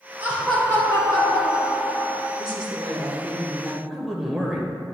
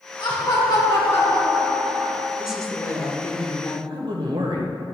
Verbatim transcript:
This is the way I think you got. I wouldn't worry.